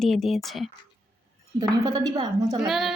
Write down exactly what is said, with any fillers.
দিয়ে দিয়েছে। ধনিয়া পাতা দিবা? মজা লাগবে।